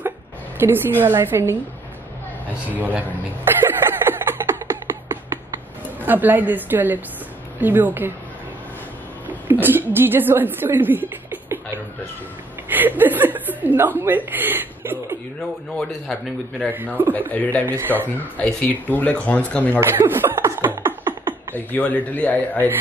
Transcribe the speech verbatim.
Can you see your life ending? I see your life ending. Apply this to your lips. It'll be okay. Jesus once told me. I don't trust you. This is normal. No, you know, know what is happening with me right now? Like every time he's talking, I see two like horns coming out of his skull. Like you are literally, I, I